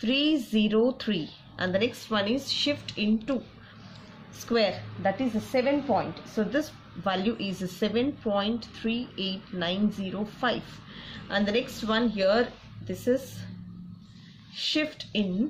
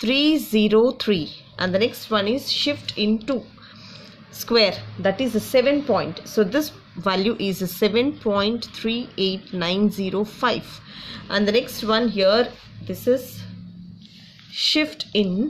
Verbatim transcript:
three zero three, and the next one is shift into square, that is a seven point. So this value is a seven point three eight nine zero five, and the next one here, this is shift in